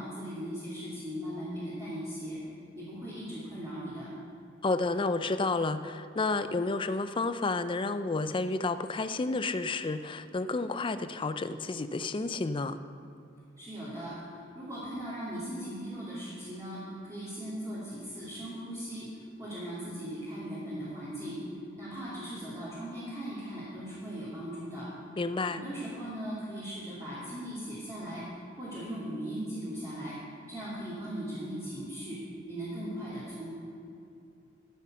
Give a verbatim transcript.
脑子里的那些事情慢慢变得淡一些，也不会一直困扰你的。好的，那我知道了。那有没有什么方法能让我在遇到不开心的事时，能更快的调整自己的心情呢？是有的。如果看到让你心情低落的事情呢，可以先做几次深呼吸，或者让自己离开原本的环境，哪怕只是走到窗边看一看，都是会有帮助的。明白。有的时候呢，可以试着把经历写下来，或者用语音记录下来，这样可以帮你整理情绪，也能更快的从